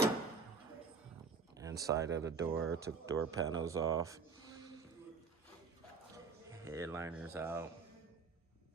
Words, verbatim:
Inside of the door, took door panels off. Headliners out.